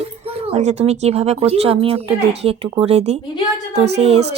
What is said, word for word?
বলছে তুমি কিভাবে করছো আমিও একটু দেখি একটু করে দিই। তো সে এসছে